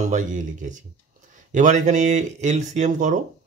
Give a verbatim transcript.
By এ লিখেছি। এবার এখানে এলসিএম করো,